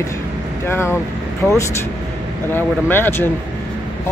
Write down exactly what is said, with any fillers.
down post, and I would imagine